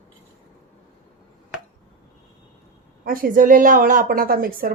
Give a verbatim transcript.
हा शिजवलेला आवळा आपण आता मिक्सर